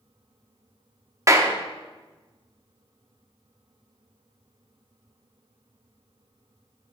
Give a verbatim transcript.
(no speech)